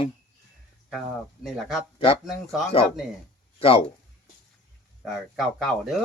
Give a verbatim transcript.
ครับนี่แหละครับจับหนึ่งสองครับนี่เก้าเก้าเก้าเด้อ